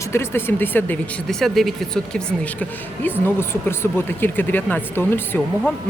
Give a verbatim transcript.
чотириста сімдесят дев'ять, шістдесят дев'ять відсотків знижки. І знову суперсубота, тільки дев'ятнадцятого сьомого.